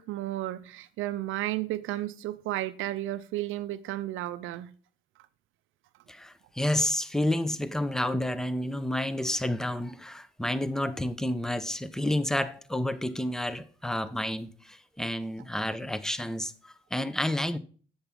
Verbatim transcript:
more. Your mind becomes so quieter, your feeling become louder. Yes, feelings become louder and you know mind is shut down. Mind is not thinking much. Feelings are overtaking our uh, mind and our actions. And I like